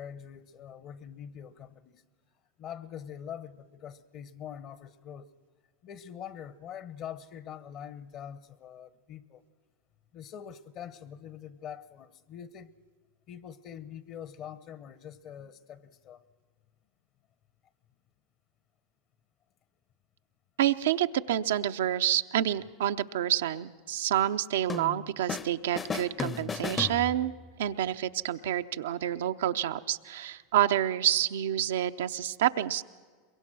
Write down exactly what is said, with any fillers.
graduates uh, work in B P O companies, not because they love it, but because it pays more and offers growth. It makes you wonder, why are the jobs here not aligned with talents of uh, the people? There's so much potential but limited platforms. Do you think people stay in B P Os long term or just a stepping stone? I think it depends on the verse, I mean, on the person. Some stay long because they get good compensation and benefits compared to other local jobs. Others use it as a stepping stone